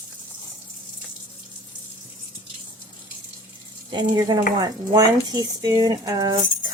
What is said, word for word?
Then you're going to want one teaspoon of